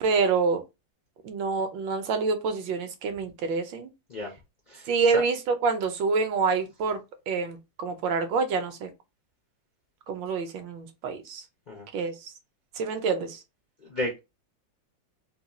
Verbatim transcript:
pero no, no han salido posiciones que me interesen. Ya. Sí he Sa- visto cuando suben o hay por, em, como por argolla, no sé cómo lo dicen en su país, Ujú. que es, ¿sí me entiendes? De